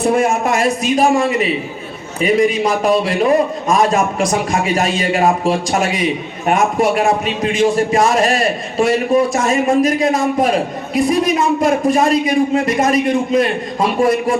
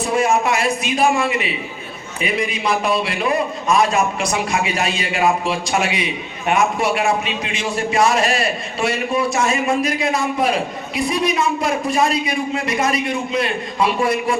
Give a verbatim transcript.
समय आता है सीधा मांगने। हे मेरी माताओं बहनों, आज आप कसम खा के जाइए, अगर आपको अच्छा लगे, आपको अगर अपनी पीढ़ियों से प्यार है तो इनको चाहे मंदिर के नाम पर, किसी भी नाम पर, पुजारी के रूप में, भिखारी के रूप में, हमको इनको